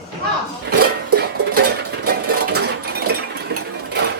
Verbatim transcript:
(no speech)